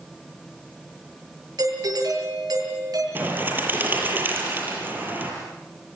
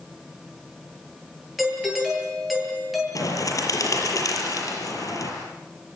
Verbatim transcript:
(no speech)